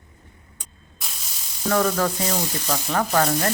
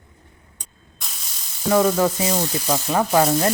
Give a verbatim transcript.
இன்னொரு தோசையும் ஊற்றி பார்க்கலாம் பாருங்கள்.